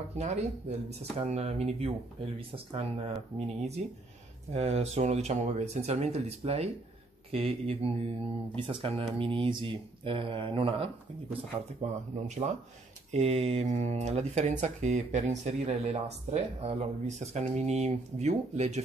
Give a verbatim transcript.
macchinari del VistaScan Mini View e il VistaScan Mini Easy eh, sono, diciamo, vabbè, essenzialmente il display che il VistaScan Mini Easy eh, non ha, quindi questa parte qua non ce l'ha, e mh, la differenza è che per inserire le lastre, allora il VistaScan Mini View legge